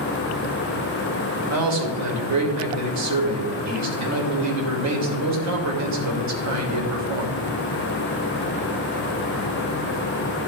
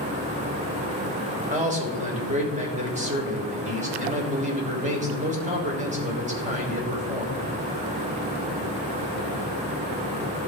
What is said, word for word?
I also planned a great magnetic survey of the East, and I believe it remains the most comprehensive of its kind in performed.